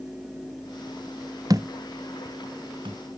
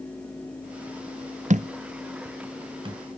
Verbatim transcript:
(no speech)